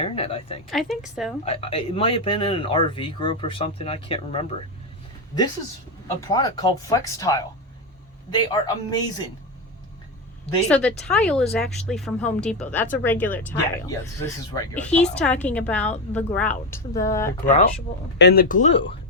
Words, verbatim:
internet, I think. I think so. I, I, it might have been in an R V group or something. I can't remember. This is a product called Flex Tile. They are amazing. They, so the tile is actually from Home Depot. That's a regular tile. Yeah, yes, this is regular He's tile. talking about the grout. The, the grout? Actual... And the glue.